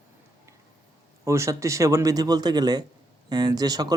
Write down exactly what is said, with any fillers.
ঔষধটি সেবন বিধি বলতে গেলে যে সকল